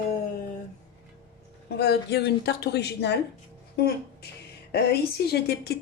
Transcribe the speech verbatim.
Euh, on va dire une tarte originale. Mmh. Euh, ici j'ai des petites